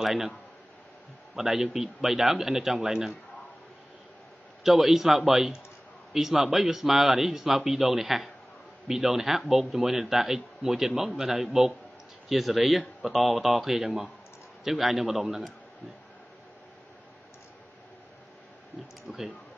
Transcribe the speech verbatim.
lại nè và đại dương bị bay đám cho anh ở trong lại nè cho bởi isma bay isma bay isma là đi isma pi đô này ha bị đô này ha bột cho mỗi này ta mỗi trên mốc và thầy bột chia xử lý và to và to kia chẳng màu chứ ai đâu mà đồng nè ok